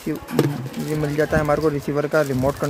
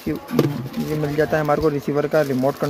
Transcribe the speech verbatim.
ये मिल जाता है हमारे को रिसीवर का रिमोट कंट्रोल।